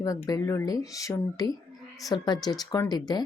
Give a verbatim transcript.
ಇವಾಗ ಬೆಳ್ಳುಳ್ಳಿ ಶುಂಠಿ ಸ್ವಲ್ಪ ಜಜ್ಕೊಂಡಿದ್ದೆ